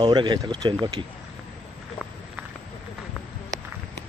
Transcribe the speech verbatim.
Ahora que se está construyendo aquí.